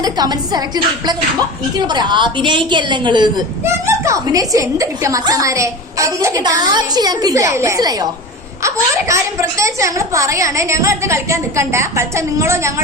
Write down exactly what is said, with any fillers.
Comments select ചെയ്ത് reply കൊടുക്കുമ്പോ എനിക്ക് പറയാം അഭിനയിക്കല്ലേ നിങ്ങള്. ഞങ്ങൾക്ക് അഭിനയിച്ച് എന്ത് കിട്ടിയ മച്ചന്മാരെ ആവശ്യം ഞങ്ങൾക്ക് മനസ്സിലായോ? അപ്പൊ ഒരു കാര്യം പ്രത്യേകിച്ച് ഞങ്ങൾ പറയാണ്, ഞങ്ങളടുത്ത് കളിക്കാൻ നിൽക്കണ്ട. കളിച്ചാൽ നിങ്ങളോ ഞങ്ങളോ